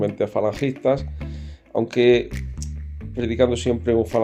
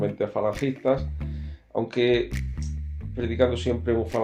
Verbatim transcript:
falangistas, aunque predicando siempre un falangismo